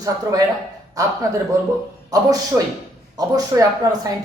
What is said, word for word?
ছাত্র ভাইরা আপনাদের বলবো অবশ্যই অবশ্যই আপনারা সায়েন্টিফিক